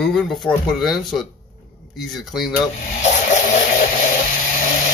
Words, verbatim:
moving before I put it in, so it's easy to clean up.